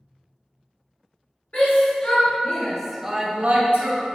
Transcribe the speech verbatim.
Mister Penis, I'd like to